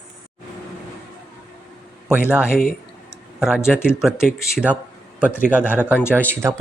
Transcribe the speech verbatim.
पहिला आहे राज्यातील प्रत्येक शिधापत्रिकाधारकांच्या शिधापत्रिका